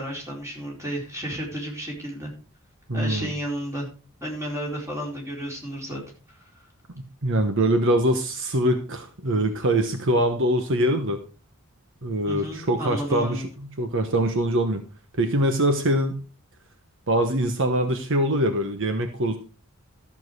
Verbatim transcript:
haşlanmış yumurtayı şaşırtıcı bir şekilde. Her Hmm. şeyin yanında. Animelerde falan da görüyorsundur zaten. Yani böyle biraz da sıvı e, kayısı kıvamında olursa yerim de Hı e, hı, çok anladım haşlanmış anladım. çok haşlanmış olunca olmuyor. Peki mesela senin bazı insanlarda şey olur ya böyle yemek